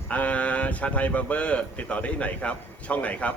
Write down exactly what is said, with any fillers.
ชาไทยบาร์เบอร์ติดต่อได้ที่ไหนครับช่องไหนครับ